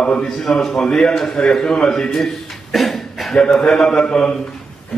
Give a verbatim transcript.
Από τη Συνομοσπονδία να συνεργαστούμε μαζί της για τα θέματα των